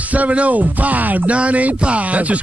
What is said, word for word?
seven oh five nine eight five. That's just